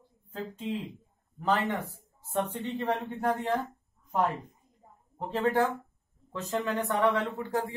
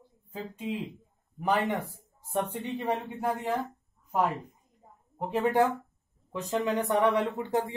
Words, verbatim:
Fifty minus subsidy की value कितना दिया है फाइव। ओके बेटा, क्वेश्चन मैंने सारा वैल्यू पुट कर दिया।